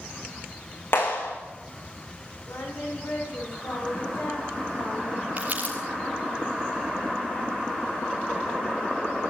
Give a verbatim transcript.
London Bridge is falling down.